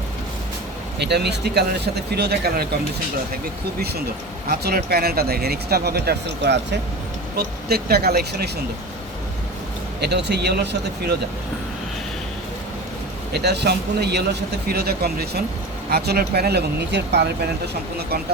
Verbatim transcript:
এটা মিষ্টি কালারের সাথে ফিরোজা কালারের কম্বিনেশন করা থাকবে, খুবই সুন্দর। আঁচলের প্যানেলটা দেখেন এক্সট্রা ভাবে টার্সেল করা আছে, প্রত্যেকটা কালেকশনই সুন্দর। এটা হচ্ছে ইয়েলোর সাথে ফিরোজা, এটা সম্পূর্ণ ইয়েলোর সাথে ফিরোজা কম্বিনেশন। আঁচলের প্যানেল এবং নিচের পাড়ের প্যানেলটা সম্পূর্ণ কন্ট্রাস্ট।